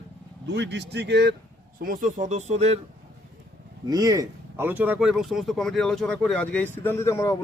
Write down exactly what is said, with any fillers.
দুই ডিস্ট্রিক্টের সমস্ত সদস্যদের নিয়ে আলোচনা করে এবং সমস্ত কমিটির আলোচনা করে আজকে এই সিদ্ধান্তে আমরা